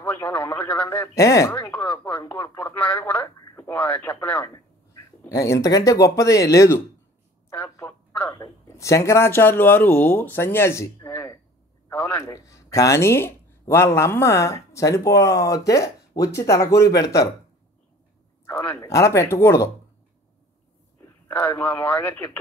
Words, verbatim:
ఉండదు కదండి, ఇంకోటి పుడుతున్నారని కూడా చెప్పలేమండి. ఇంతకంటే గొప్పదే లేదు. శంకరాచార్యులు వారు సన్యాసి, అవునండి, కానీ వాళ్ళమ్మ చనిపోతే వచ్చి తలకొరివి పెడతారు. అవునండి, అలా పెట్టకూడదు.